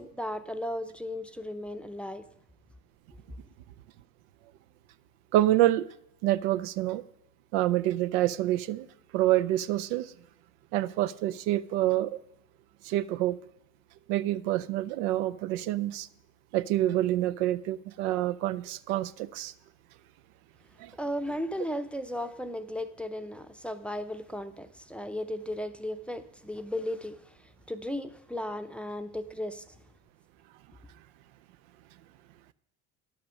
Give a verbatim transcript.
that allows dreams to remain alive. Communal networks, you know, uh, mitigate isolation, provide resources, and foster shape uh, shape hope, making personal uh, operations achievable in a collective uh, con- context. Uh, mental health is often neglected in a survival context, uh, yet it directly affects the ability to dream, plan, and take risks.